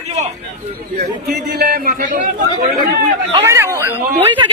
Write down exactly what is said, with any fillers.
উঠি দিলে মাথাটো